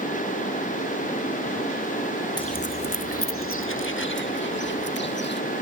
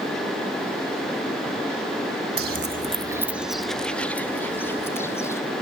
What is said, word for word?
(no speech)